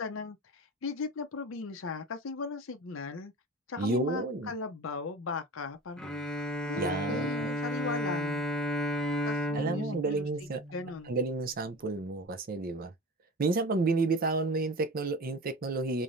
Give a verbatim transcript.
punta ng legit na probinsya kasi walang signal, tsaka may mga 'Yun. kalabaw, baka, parang simpleng 'Yan. sariwa lang. Tas Alam mo ang galing yung music-music, sa gano'n. ang galing nung sample mo kasi 'di ba? Minsan 'pag binibitawan mo yung teknolo yung teknolohiya